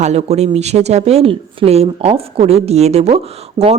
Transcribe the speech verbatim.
ভালো করে মিশে যাবে। ফ্লেম অফ করে দিয়ে দেব। গরম